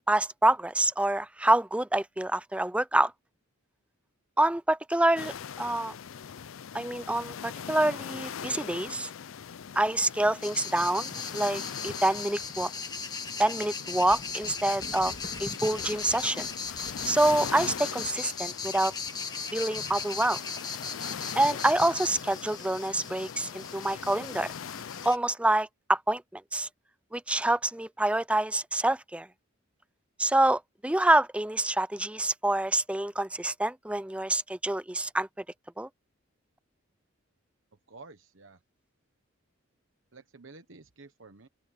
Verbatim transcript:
past progress or how good I feel after a workout. On particular, uh, I mean, on particularly busy days, I scale things down, like a ten minute walk, ten minute walk instead of a full gym session. So I stay consistent without feeling overwhelmed. And I also schedule wellness breaks into my calendar, almost like appointments, which helps me prioritize self care. So, do you have any strategies for staying consistent when your schedule is unpredictable? Of course, yeah. Flexibility is key for me.